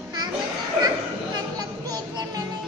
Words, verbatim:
हाँ, हाँ,